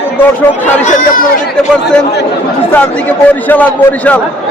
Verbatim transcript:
দর্শক সারি সারি আপনারা দেখতে পাচ্ছেন চারদিকে বরিশাল আর বরিশাল।